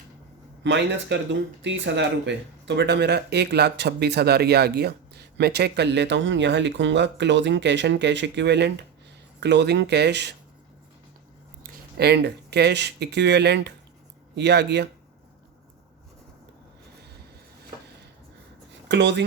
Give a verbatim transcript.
Minus कर दूँ तीस हज़ार रुपये तो बेटा मेरा एक लाख छब्बीस हज़ार ये आ गया। मैं चेक कर लेता हूँ, यहाँ लिखूँगा closing cash and cash equivalent, closing cash and cash equivalent ये आ गया। क्लोजिंग